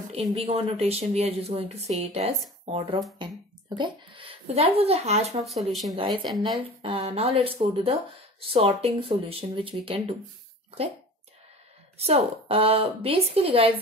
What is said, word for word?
in big O notation, we are just going to say it as order of n. Okay, so that was the hash map solution, guys. And now, uh, now let's go to the sorting solution, which we can do. Okay, so uh, basically, guys,